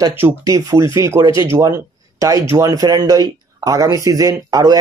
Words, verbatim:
তার চুক্তি ফুলফিল করেছে জুয়ান, তাই জুয়ান ফেরান্ডোই আগামী সিজন আরও